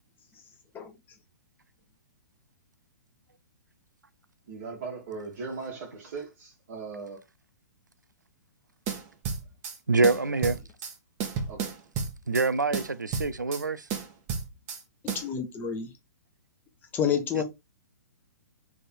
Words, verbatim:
You got about it for Jeremiah chapter six. Uh, Jer- I'm here. Okay. Jeremiah chapter six, and what verse? Two and three. Twenty-two.